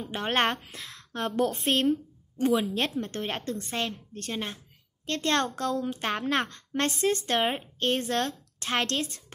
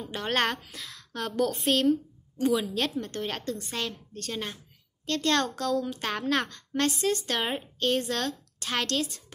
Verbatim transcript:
đó là uh, bộ phim buồn nhất mà tôi đã từng xem. Được chưa nào? Tiếp theo câu tám nào. My sister is the tidiest